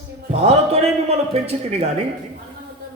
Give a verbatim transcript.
పాలతోనే మిమ్మల్ని పెంచి తిని కానీ